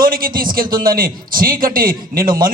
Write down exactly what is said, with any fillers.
లోనికి తీసుకెళ్తుందని చీకటి నిన్ను